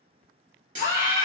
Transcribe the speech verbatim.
(no speech)